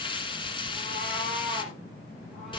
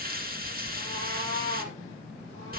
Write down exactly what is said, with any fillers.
(no speech)